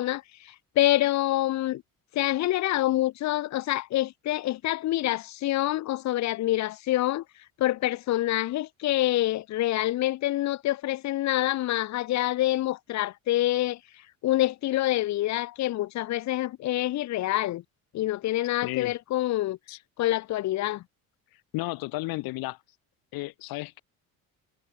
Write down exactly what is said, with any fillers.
pero mm, se han generado muchos, o sea, este, esta admiración o sobreadmiración por personajes que realmente no te ofrecen nada más allá de mostrarte un estilo de vida que muchas veces es, es irreal y no tiene nada que Sí. ver con, con la actualidad. No, totalmente. Mira, eh, ¿sabes